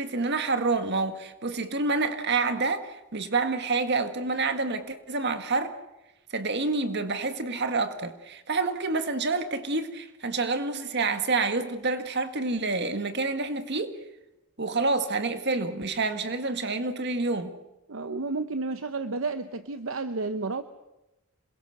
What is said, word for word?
ان انا حران. ما هو بصي، طول ما انا قاعده مش بعمل حاجه، او طول ما انا قاعده مركزه مع الحر، صدقيني ب- بحس بالحر اكتر. فاحنا ممكن مثلا نشغل تكييف، هنشغله نص ساعه ساعه يظبط درجه حراره ال- المكان اللي احنا فيه، وخلاص هنقفله. مش ه- مش هنفضل مشغلينه طول اليوم. آه، وممكن نشغل بدائل التكييف بقى المراوح.